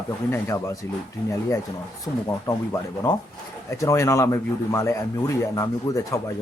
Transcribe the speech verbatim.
ပြောပြနိုင်ကြပါစေလို့ဒီနေရာလေးကကျွန်တော်စုံမကောင်းတောင်းပေးပါတယ်ပေါ့နော်အဲကျွန်တော်ရဲ့နောက်လာမယ့် view တွေမှာလည်းအမျိုးတွေရဲ့အနာမျိုး၉၆ပါ